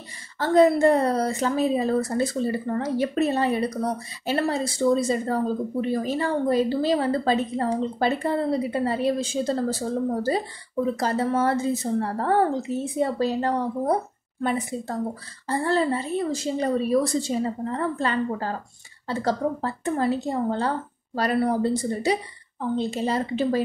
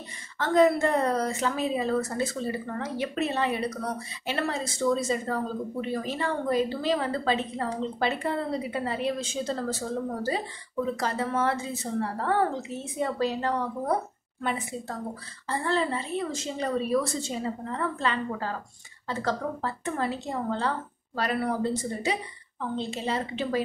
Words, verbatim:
அங்கே இந்த ஸ்லம் ஏரியாவில் ஒரு சண்டே ஸ்கூல் எடுக்கணும்னா எப்படியெல்லாம் எடுக்கணும், என்ன மாதிரி ஸ்டோரிஸ் எடுத்தால் அவங்களுக்கு புரியும். ஏன்னா அவங்க எதுவுமே வந்து படிக்கல, அவங்களுக்கு படிக்காதவங்க கிட்ட நிறைய விஷயத்த நம்ம சொல்லும் போது ஒரு கதை மாதிரி சொன்னால் தான் அவங்களுக்கு ஈஸியாக போய் என்ன ஆகும், மனசில் தாங்கும். அதனால் நிறைய விஷயங்களை அவர் யோசித்து என்ன பண்ணாராம், பிளான் போட்டாராம். அதுக்கப்புறம் பத்து மணிக்கு அவங்களாம் வரணும் அப்படின்னு சொல்லிட்டு அவங்களுக்கு எல்லாருக்கிட்டையும் போய்